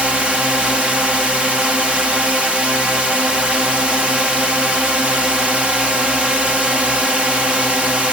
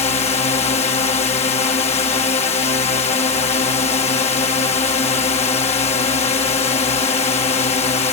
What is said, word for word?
(no speech)